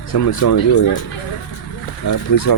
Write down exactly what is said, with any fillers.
什么时候就呃不知道